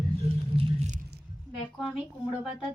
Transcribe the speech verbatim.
দেখো আমি কুমড়ো পাতা